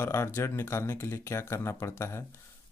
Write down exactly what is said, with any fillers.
और are Z निकालने के लिए क्या करना पड़ता है